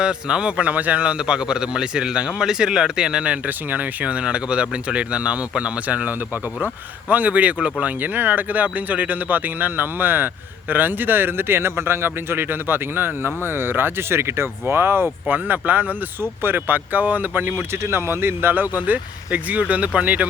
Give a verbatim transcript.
நாம இப்போ நம்ம சேனலில் வந்து பார்க்க போகிறது மல்லி சீரியல் தாங்க. மல்லி சீரியல் அடுத்து என்னென்ன இன்ட்ரெஸ்டிங்கான விஷயம் வந்து நடக்க போகுது அப்படின்னு சொல்லிட்டு தான் நாம இப்போ நம்ம சேனலில் வந்து பார்க்க போகிறோம். வாங்க வீடியோக்குள்ளே போகலாம். என்ன நடக்குது அப்படின்னு சொல்லிட்டு வந்து பார்த்தீங்கன்னா, நம்ம ரஞ்சிதா இருந்துட்டு என்ன பண்ணுறாங்க அப்படின்னு சொல்லிட்டு வந்து பார்த்தீங்கன்னா, நம்ம ராஜேஸ்வரி கிட்ட வா பண்ண பிளான் வந்து சூப்பர் பக்காவாக வந்து பண்ணி முடிச்சுட்டு நம்ம வந்து இந்த அளவுக்கு வந்து எக்ஸிக்யூட் வந்து பண்ணிட்டோம்